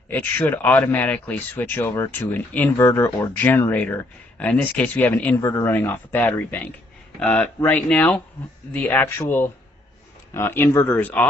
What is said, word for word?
it should automatically switch over to an inverter or generator. Uh, in this case, we have an inverter running off a battery bank. Uh, right now, the actual uh, inverter is off.